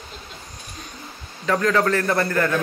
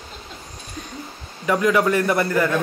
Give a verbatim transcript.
W W ಇಂದ ಬಂದಿದ್ದಾರೆ.